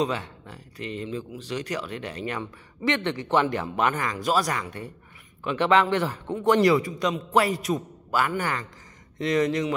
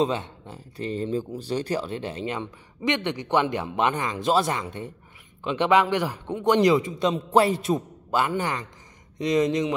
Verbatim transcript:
vàng. Đấy, thì Hiệp Lưu cũng giới thiệu thế để anh em biết được cái quan điểm bán hàng rõ ràng thế. Còn các bác biết rồi, cũng có nhiều trung tâm quay chụp bán hàng nhưng mà